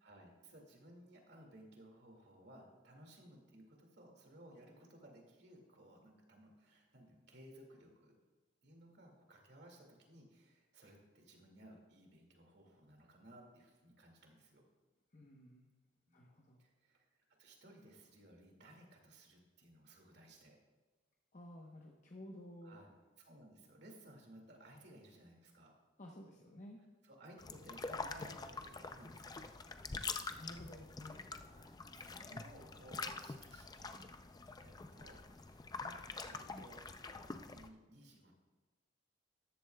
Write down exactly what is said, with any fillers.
はい。実は自分に合う勉強方法は、楽しむっていうことと、それをやることができる、こうなんかたのなんだろう、継続力っていうのがこう掛け合わした時に、それって自分に合ういい勉強方法なのかなっていう風に感じたんですよ。うん、なるほど。あと一人でするより、誰かとするっていうのもすごく大事で。ああ、なるほど、共同はい、そうなんですよ。レッスン始まったら相手がいるじゃないですか。あ、そうですよね。そう、相手と絶対話さないといけないんですよ。なるほどですね。そのこう意識してやるっていうのが、こう、にじ